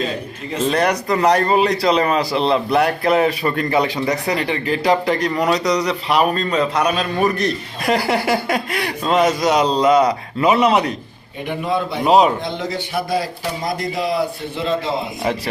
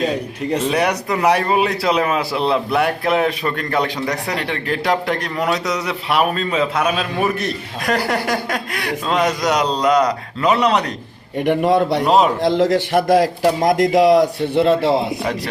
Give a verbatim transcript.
লেজ তো নাই বললেই চলে মাশাআল্লাহ। ব্ল্যাক কালারের শৌখিন কালেকশন দেখছেন, এটার গেটআপটা কি মনে হইতেছে যে ফার্মি ফার্মের মুরগি। মাশাআল্লাহ। নর না মাদি? এটা নর ভাই। নর, এর লগে সাদা একটা মাদি দেওয়া আছে, জোড়া দেওয়া আছে। আচ্ছা